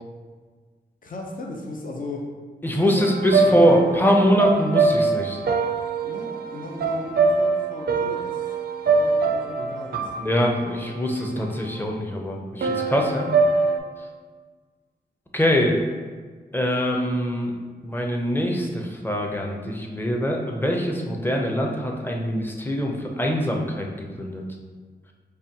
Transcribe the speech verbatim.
Krass, ne? Das muss also. Ich wusste es bis vor ein paar Monaten, wusste ich es nicht. Ja, und dann, dann vor Corona, das war auch gar nichts. Ja, ich wusste es tatsächlich auch nicht, aber ich finde es krass, ja. Okay, ähm, meine nächste Frage an dich wäre, welches moderne Land hat ein Ministerium für Einsamkeit gegründet?